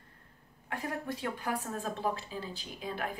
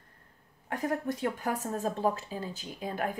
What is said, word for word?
I feel like with your person there's a blocked energy, and I